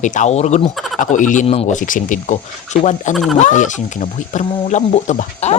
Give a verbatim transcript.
Bitaw ra gud mo. Ako alien man ko, six-scented ko. Suwad ano yung mga kaya siyang kinabuhi para mo lambo ta ba?